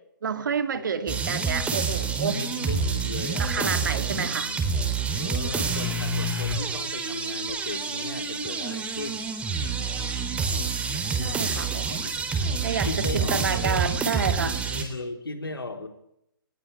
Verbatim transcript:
เราค่อยมาเกิดเหตุการณ์เนี้ยโอ้โหจะขนาดไหนใช่ไหมคะคนทางคนที่ต้องไปทำงานในเกมนี้จะเกิดอะไรขึ้นใช่ค่ะไม่อยากจะจินตนาการใช่ค่ะคิดไม่ออก